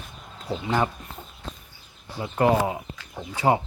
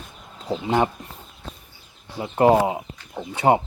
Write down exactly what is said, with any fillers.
ผมนะครับแล้วก็ผมชอบ